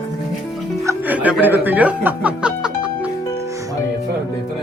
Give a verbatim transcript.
எப்படி குத்தீங்க?